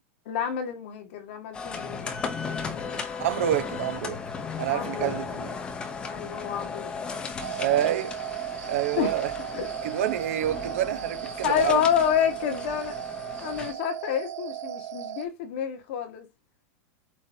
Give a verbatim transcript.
اللي عمل المهاجر اللي عمل عمرو واكد عمرو واكد انا عارف انك عايز ايوه ايوه كدواني ايه والكدواني حضرتك كده ايوه هو واكد ده انا مش عارفه اسمه مش مش مش جاي في دماغي خالص.